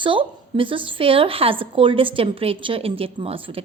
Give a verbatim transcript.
So Missus Fair has the coldest temperature in the atmosphere.